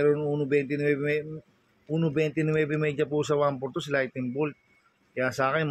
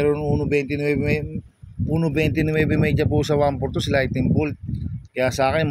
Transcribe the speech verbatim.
one twenty-nine po sa one forty-two sliding bolt. Kaya sa akin